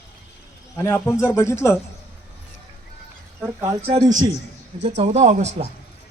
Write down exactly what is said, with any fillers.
आणि आपण जर बघितलं तर कालच्या दिवशी म्हणजे चौदा ऑगस्टला